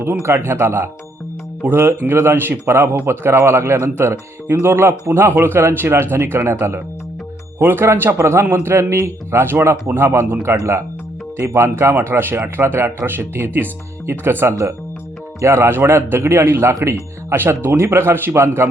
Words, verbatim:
शोधून काढण्यात आला. पुढं इंग्रजांशी पराभव पत्करावा लागल्यानंतर इंदोरला पुन्हा होळकरांची राजधानी करण्यात आलं. होळकरांच्या प्रधानमंत्र्यांनी राजवाडा पुन्हा बांधून काढला. ते बांधकाम अठराशे अठरा ते अठराशे तेहतीस इतकं चाललं. या राजवाड्यात दगडी आणि लाकडी अशा दोन्ही प्रकारची बांधकाम